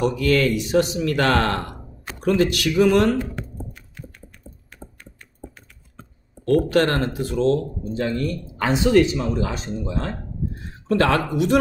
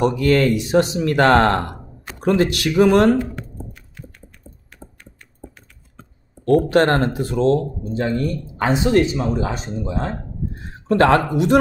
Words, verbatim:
거기에 있었습니다. 그런데 지금은 없다라는 뜻으로 문장이 안 써져 있지만 우리가 알 수 있는 거야. 그런데 우드나